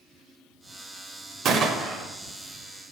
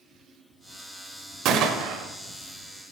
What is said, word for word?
(no speech)